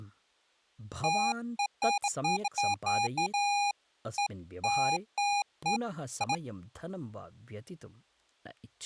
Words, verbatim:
भवान् तत् सम्यक् सम्पादयेत्। अस्मिन् व्यवहारे पुनः समयं धनं वा व्यतितुं न इच्छामि।